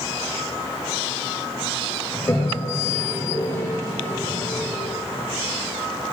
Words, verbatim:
(no speech)